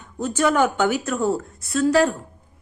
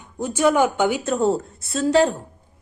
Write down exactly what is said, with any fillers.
उज्जवल और पवित्र हो, सुंदर हो।